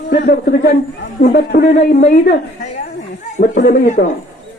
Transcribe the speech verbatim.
Let's go to the gun. Ba't tuloy na imaid? Ba't tuloy na ito?